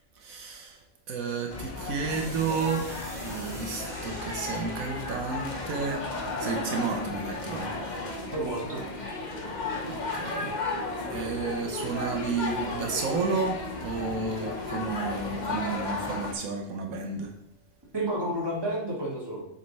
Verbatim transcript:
Eh, ti chiedo, eh, visto che sei un cantante, sei, sei morto, mi hai detto. Sono molto. Eh, suonavi da solo o con una, con una formazione, con una band? Prima con una band, poi da solo.